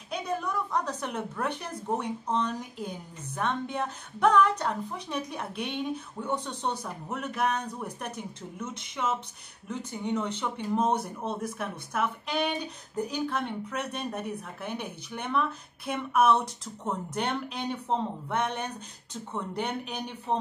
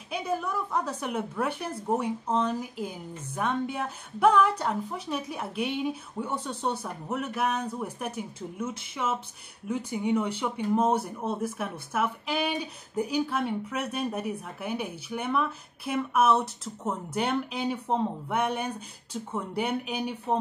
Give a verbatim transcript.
and a lot of other celebrations going on in Zambia. But unfortunately, again, we also saw some hooligans who were starting to loot shops, looting, you know, shopping malls and all this kind of stuff. And the incoming president, that is Hakainde Hichilema, came out to condemn any form of violence, to condemn any form